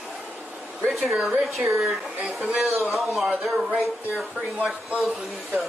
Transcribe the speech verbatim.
Richard and Richard and Camilo and Omar, they're right there pretty much close with each other.